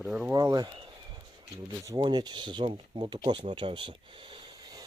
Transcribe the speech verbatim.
Перервали, люди дзвонять, сезон мотокосного почався.